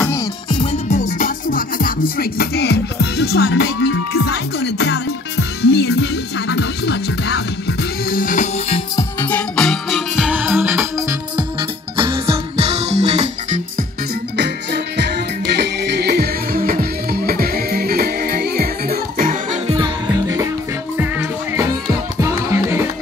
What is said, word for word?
hand. So when the bull starts to walk, I got the strength to stand. Don't try to make me, cause I ain't gonna doubt it. Me and him, tight, I know too much about it. You can't make me doubt it, cause I'm knowing too much about it.